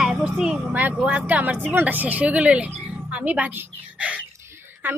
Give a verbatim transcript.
করছি মা গো, আজকে আমার জীবনটা শেষ হয়ে গেল। আমি বাকি